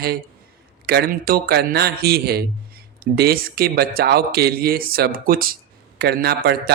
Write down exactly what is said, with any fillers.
है, कर्म तो करना ही है। देश के बचाव के लिए सब कुछ करना पड़ता